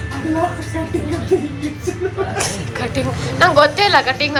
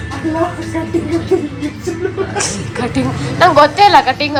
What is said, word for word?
cutting ನಂಗೆ ಗೊತ್ತೇ ಇಲ್ಲ ಕಟಿಂಗ್